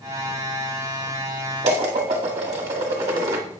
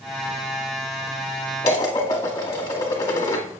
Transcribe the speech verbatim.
(no speech)